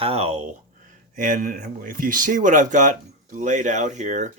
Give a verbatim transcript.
ow. And if you see what I've got laid out here,